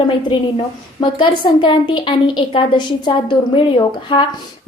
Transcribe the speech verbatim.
मैत्रिणींनो, मकर संक्रांती आणि एकादशीचा दुर्मिळ योग हा